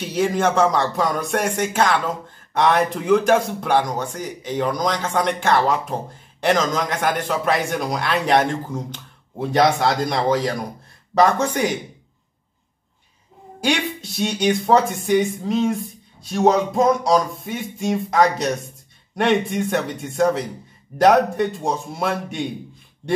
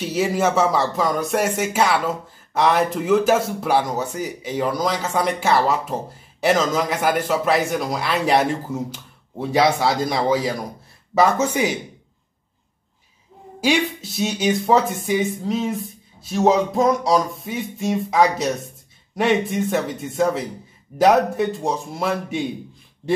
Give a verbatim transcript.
Tiye nuaba magpano say say car no ah Toyota Supra no say e ono ankasa ne car wato e no no ankasa de surprise no ho anya ne kunu oja saade na wo ye no ba ko say if she is forty-six means she was born on fifteenth August nineteen seventy-seven. That date was Monday.